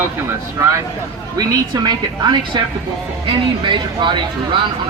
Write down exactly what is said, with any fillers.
Calculus, right? We need to make it unacceptable for any major party to run on